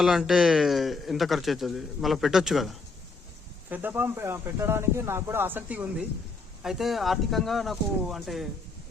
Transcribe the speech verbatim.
అంటే ఎంత ఖర్చు అవుతుంది? మళ్ళీ పెట్టొచ్చు కదా. పెద్ద ఫామ్ పెట్టడానికి నాకు కూడా ఆసక్తి ఉంది. అయితే ఆర్థికంగా నాకు అంటే